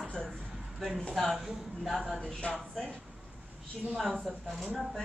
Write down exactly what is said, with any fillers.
astăzi vernisajul, în data de șase și numai o săptămână pe